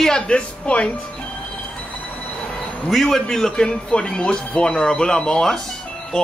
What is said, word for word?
At this point, we would be looking for the most vulnerable among us,